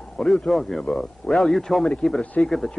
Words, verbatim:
What are you talking about? Well, you told me to keep it a secret that you